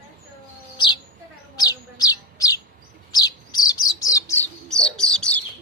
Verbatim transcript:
(no speech)